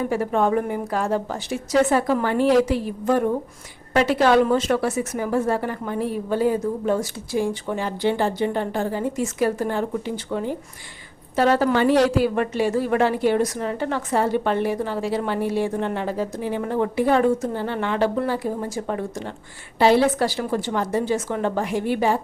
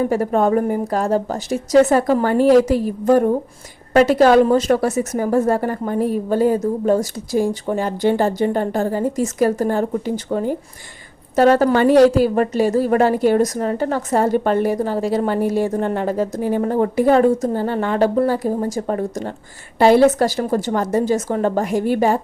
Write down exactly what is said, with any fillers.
పెద్ద ప్రాబ్లం ఏం కాదబ్బా, స్టిచ్ చేశాక మనీ అయితే ఇవ్వరు. ఇప్పటికీ ఆల్మోస్ట్ ఒక సిక్స్ మెంబర్స్ దాకా నాకు మనీ ఇవ్వలేదు. బ్లౌజ్ స్టిచ్ చేయించుకొని అర్జెంట్ అర్జెంట్ అంటారు కానీ తీసుకెళ్తున్నారు కుట్టించుకొని, తర్వాత మనీ అయితే ఇవ్వట్లేదు. ఇవ్వడానికి ఏడుస్తున్నానంటే నాకు శాలరీ పడలేదు, నాకు దగ్గర మనీ లేదు, నన్ను అడగద్దు, నేను ఏమన్నా ఒట్టిగా అడుగుతున్నానా, నా డబ్బులు నాకు ఇవ్వమని చెప్పి అడుగుతున్నాను. టైలర్స్ కష్టం కొంచెం అర్థం చేసుకోండి అబ్బా. Heavy back